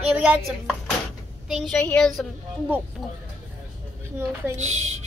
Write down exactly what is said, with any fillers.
Yeah, we got some things right here. Some little things.